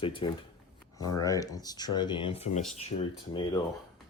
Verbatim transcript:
Stay tuned. All right, let's try the infamous cherry tomato